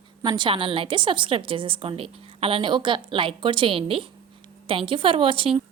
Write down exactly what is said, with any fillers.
మన ఛానల్ని అయితే సబ్స్క్రైబ్ చేసేసుకోండి. అలానే ఒక లైక్ కూడా చేయండి. Thank you for watching.